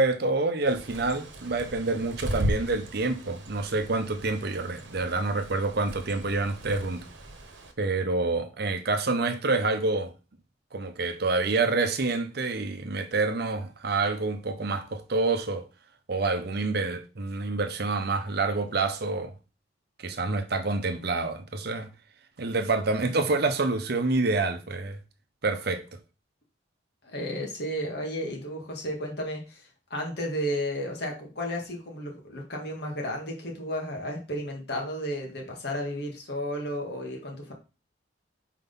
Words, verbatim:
de todo, y al final va a depender mucho también del tiempo. No sé cuánto tiempo, yo de verdad no recuerdo cuánto tiempo llevan ustedes juntos, pero en el caso nuestro es algo como que todavía reciente, y meternos a algo un poco más costoso o alguna inver- una inversión a más largo plazo quizás no está contemplado. Entonces, el departamento fue la solución ideal, fue perfecto. Eh, sí, oye, y tú, José, cuéntame, antes de, o sea, cu- ¿cuáles han sido como lo- los cambios más grandes que tú has, has experimentado de, de pasar a vivir solo o ir con tu familia?